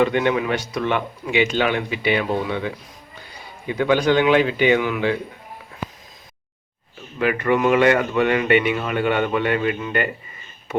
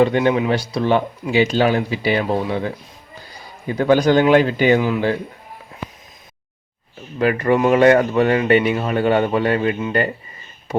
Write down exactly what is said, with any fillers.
ഡോറിൻ്റെ മുൻവശത്തുള്ള ഗേറ്റിലാണ് ഇത് ഫിറ്റ് ചെയ്യാൻ പോകുന്നത്. ഇത് പല സ്ഥലങ്ങളായി ഫിറ്റ് ചെയ്യുന്നുണ്ട്. ബെഡ്റൂമുകൾ, അതുപോലെ ഡൈനിങ് ഹാളുകൾ, അതുപോലെ വീടിൻ്റെ